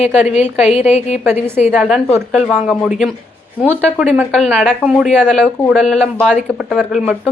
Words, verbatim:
கருவியில் கைரேகையை பதிவு செய்தால்தான் பொருட்கள் வாங்க முடியும். மூத்த குடிமக்கள், நடக்க முடியாத அளவுக்கு உடல்நலம் பாதிக்கப்பட்டவர்கள் மட்டும்